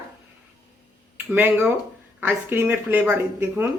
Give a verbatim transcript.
mango আইসক্রিমের ফ্লেভারে দেখুন